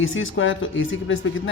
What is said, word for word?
ए सी square, तो ए सी के place पे कितना